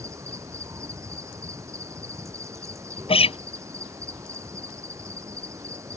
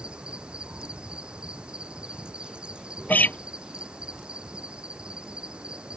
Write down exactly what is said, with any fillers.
(no speech)